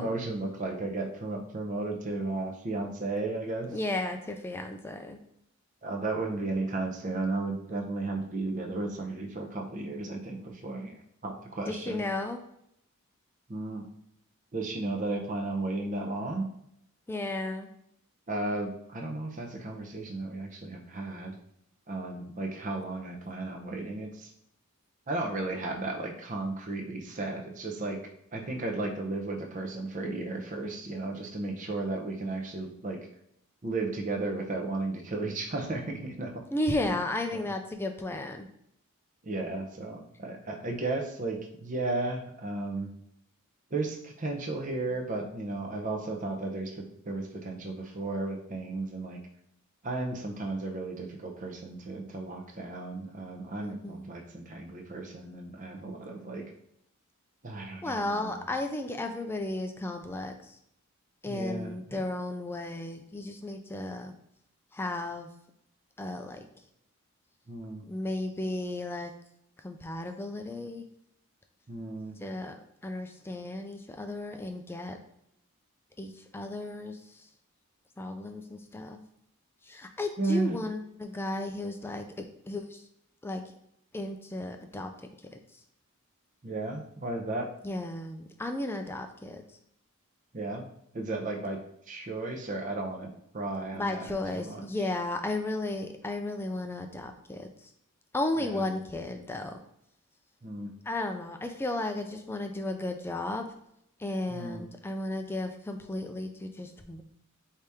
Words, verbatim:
promotion look like? I get prom- promoted to uh, fiance, I guess. Yeah, to fiance. Uh, that wouldn't be anytime soon. I would definitely have to be together with somebody for a couple of years, I think, before I pop the Does she question. know? Hmm. Does she know that I plan on waiting that long? Yeah. Uh, I don't know if that's a conversation that we actually have had. Um, like how long I plan on waiting. It's I don't really have that like concretely set. It's just like I think I'd like to live with a person for a year first, you know, just to make sure that we can actually like live together without wanting to kill each other, you know. Yeah, I think Um, that's a good plan. yeah, so I, I I guess like yeah, um, there's potential here, but you know, I've also thought that there's pot- there was potential before with things, and like I'm sometimes a really difficult person to to lock down. Um, I'm a Hmm. complex and tangly person, and I have a lot of like I don't know. Well, Um, I think everybody is complex yeah, in their own way. You just need to have uh like mm, maybe like compatibility mm, to understand each other and get each other's problems and stuff. I do yeah, want a guy who's like a- who's like into adopting kids. yeah. Why is that? Yeah, I'm gonna adopt kids Yeah, is that like by choice, or I don't want to pry on by that too choice. much? Yeah, I really I really want to adopt kids. Only Yeah. one kid though. Mm, I don't know. I feel like I just want to do a good job mm, and I want to give completely to just